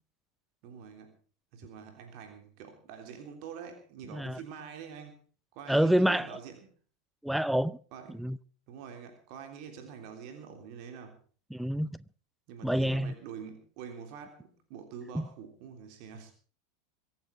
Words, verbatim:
Đúng rồi anh ạ. Nói chung là anh Thành kiểu đạo diễn cũng tốt đấy, như có cái À. phim Mai đấy anh, có ai Ừ, nghĩ phim Trấn Thành Mai đạo diễn quá ổn. có ai Ừm. đúng rồi anh ạ, có ai nghĩ Trấn Thành đạo diễn ổn như thế nào. Ừm. Nhưng mà Bởi tự nhiên vậy. hôm nay đùng uỳnh một phát, bộ Tứ Báo Thủ cũng người xem.